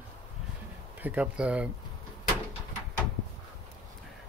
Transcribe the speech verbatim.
pick up the